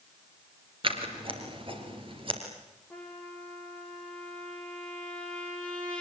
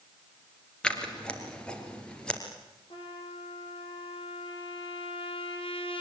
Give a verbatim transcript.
(no speech)